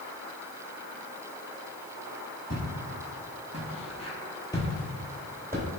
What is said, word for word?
(no speech)